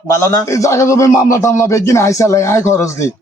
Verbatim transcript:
ভালো না? এই জায়গা জমি মামলা টামলা বেগিন আইসালে আয় খরচ দি